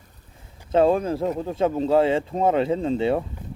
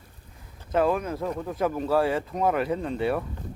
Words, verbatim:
자, 오면서 구독자분과의 통화를 했는데요.